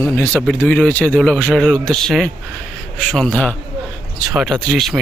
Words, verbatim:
ছাব্বিশ দুই রয়েছে দেউলা ঘোষাহাটের উদ্দেশ্যে সন্ধ্যা ছয়টা ত্রিশ মিনিট।